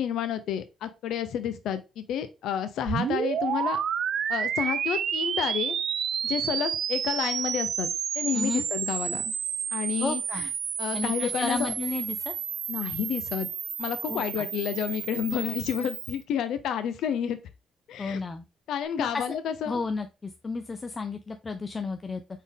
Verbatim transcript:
निर्माण होते. आकडे असे दिसतात, की ते अ, सहा तारे तुम्हाला अ, सहा किंवा तीन तारे जे सलग एका लाईनमध्ये असतात, ते हं, नेहमी हं. दिसतात गावाला हो आणि का? अ, आणि काही इकडे लोकांना असं शहरामध्ये नाही दिसत? नाही दिसत. मला खूप हो वाईट का? वाटलेलं जेव्हा मी इकडे बघायची वरती, की अरे तारेच नाहीयेत. हो ना. कारण मग असं गावाला कसं हो, नक्कीच. तुम्ही जसं सांगितलं प्रदूषण वगैरे होतं.